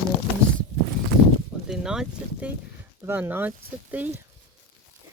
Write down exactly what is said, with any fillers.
одинадцятий, дванадцятий,